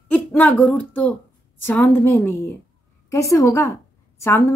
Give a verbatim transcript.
इतना गुरूर तो चांद में नहीं है। कैसे होगा? चांद